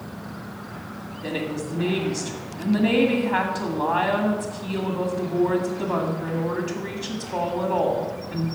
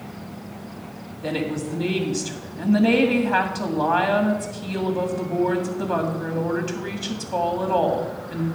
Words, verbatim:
Then it was the Navy's turn, and the Navy had to lie on its keel above the boards of the bunker in order to reach its fall at all, and